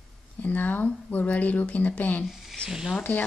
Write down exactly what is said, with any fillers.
And now we're ready to pin the pin. So rotate